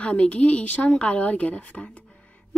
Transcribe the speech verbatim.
همگی ایشان قرار گرفتند.